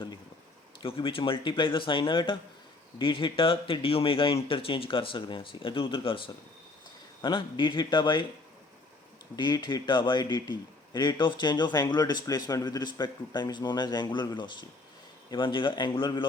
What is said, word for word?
लिख लो क्योंकि विच मल्टीप्लाई का साइन है बेटा, डी थीटा तो डी ओमेगा इंटरचेंज कर सकते हैं, इधर उधर कर सकते है ना। D theta by D theta by D T rate of change of angular displacement with respect to time is known as angular velocity. ये बन जाएगा एंगुलर